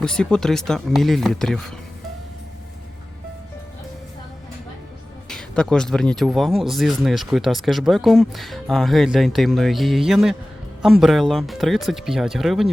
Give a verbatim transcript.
Усі по триста мілілітрів. Також зверніть увагу, зі знижкою та з кешбеком гель для інтимної гігієни Umbrella тридцять п'ять гривень.